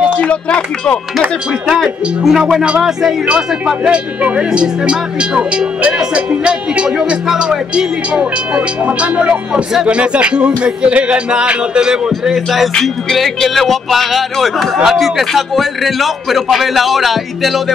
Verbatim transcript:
Estilo tráfico, no haces freestyle, una buena base y lo haces patético. Eres sistemático, eres epiléptico, yo en estado etílico, matando los conceptos. Con esa tú me quieres ganar, no te debo tres, a decir, ¿crees que le voy a pagar hoy? A ti te saco el reloj, pero para ver la hora y te lo